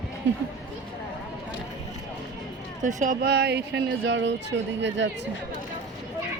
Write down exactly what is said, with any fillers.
তো সবাই এখানে জড়ো হচ্ছে, ওদিকে যাচ্ছে।